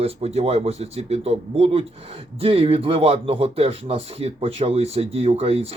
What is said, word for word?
Сподіваємося, ці підток будуть. Дії від Левадного теж на схід почалися, дії українських